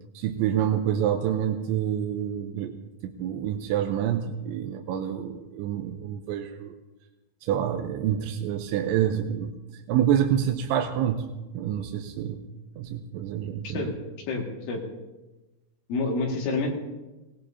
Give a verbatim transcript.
O ciclismo é uma coisa altamente, tipo, entusiasmante e na qual eu, eu, eu me vejo, sei lá, é, interess- assim, é, é uma coisa que me satisfaz, pronto. Eu não sei se consigo fazer Percebo, entender. percebo, percebo. Mu- Muito sinceramente.